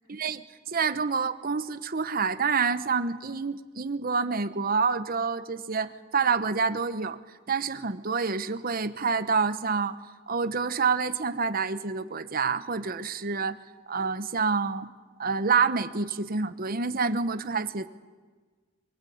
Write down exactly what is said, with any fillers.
因为现在中国公司出海，当然像英英国、美国、澳洲这些发达国家都有，但是很多也是会派到像欧洲稍微欠发达一些的国家，或者是呃像呃拉美地区非常多，因为现在中国出海企业